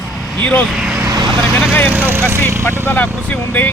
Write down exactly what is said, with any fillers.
ఈరోజు అతని వెనక ఎంతో కసి పట్టుదల కృషి ఉంది.